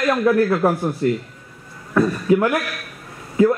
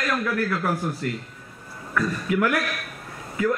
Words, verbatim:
yang gani ka konsumsi ki malik ki